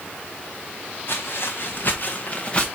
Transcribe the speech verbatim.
(no speech)